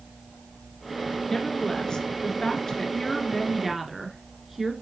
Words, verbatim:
Nevertheless, the fact that here men gather, here